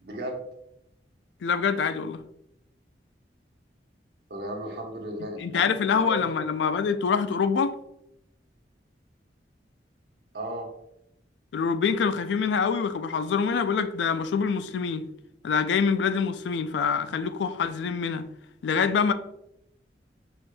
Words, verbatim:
بجد. لا بجد عادي والله. طب يا عم الحمد لله. انت عارف القهوه لما لما بدات وراحت اوروبا، اه. الاوروبيين كانوا خايفين منها قوي وكانوا بيحذروا منها، بيقول لك ده مشروب المسلمين، ده جاي من بلاد المسلمين، فخليكوا حذرين منها لغايه بقى ما